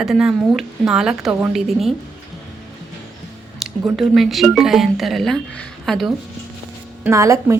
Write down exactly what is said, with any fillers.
ಅದನ್ನು ಮೂರು ನಾಲ್ಕು ತೊಗೊಂಡಿದ್ದೀನಿ. ಗುಂಟೂರು ಮೆಣಸಿನ್ಕಾಯಿ ಅಂತಾರಲ್ಲ ಅದು ನಾಲ್ಕು ಮೆಣಸಿನ್ಕಾಯಿ